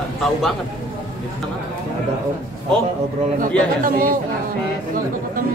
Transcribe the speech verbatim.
Tahu banget. Ada om, oh, obrolan apa? Ketemu, waktu ketemu